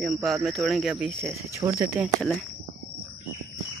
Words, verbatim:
हम बाद में तोड़ेंगे, अभी इसे ऐसे छोड़ देते हैं। चलें